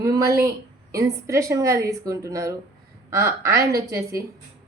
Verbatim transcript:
మిమ్మల్ని ఇన్స్పిరేషన్గా తీసుకుంటున్నారు. అండ్ వచ్చేసి